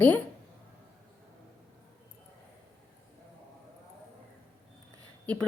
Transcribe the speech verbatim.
ఇప్పుడు